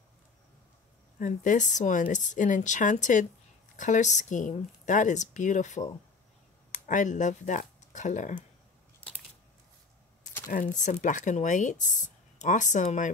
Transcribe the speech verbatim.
And this one, it's an enchanted color scheme. That is beautiful. I love that color. And some black and whites. Awesome. I